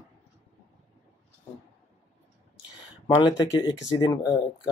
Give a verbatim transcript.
मान लेते हैं कि एक किसी दिन